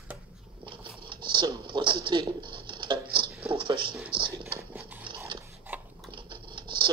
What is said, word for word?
Simplicity X Proficiency.